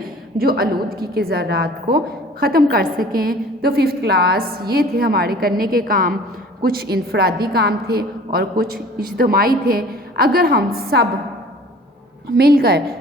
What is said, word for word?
जो आलूदगी के ज़रात को ख़त्म कर सकें। तो फिफ्थ क्लास ये थे हमारे करने के काम। कुछ इनफरादी काम थे और कुछ इज्तिमाई थे। अगर हम सब मिलकर